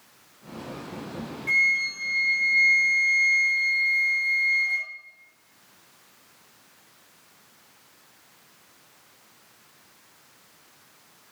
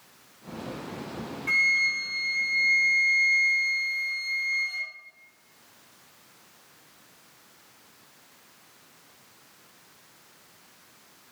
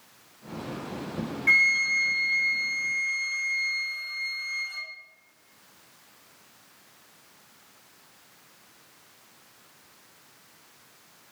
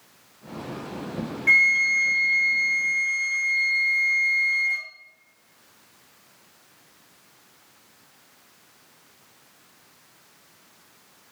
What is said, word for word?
(no speech)